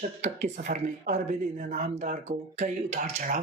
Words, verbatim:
तक के सफर में अरबिन नामदार को कई उतार चढ़ाव